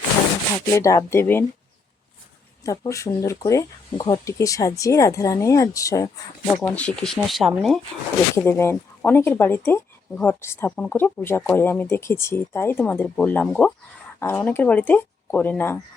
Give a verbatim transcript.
ঢাকা থাকলে ডাব দেবেন। তারপর সুন্দর করে ঘরটিকে সাজিয়ে রাধারানী আর ভগবান শ্রীকৃষ্ণের সামনে রেখে দেবেন। অনেকের বাড়িতে ঘট স্থাপন করে পূজা করে, আমি দেখেছি, তাই তোমাদের বললাম গো। আর অনেকের বাড়িতে করে না।